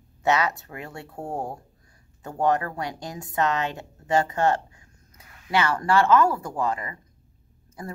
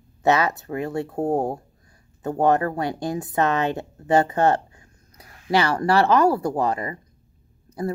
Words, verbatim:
That's really cool. The water went inside the cup. Now, not all of the water.